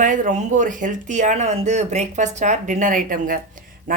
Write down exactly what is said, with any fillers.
இது ரொம்ப ஒரு ஹெல்த்தியான வந்து பிரேக்ஃபாஸ்ட் ஆர் டின்னர் ஐட்டம்ங்க.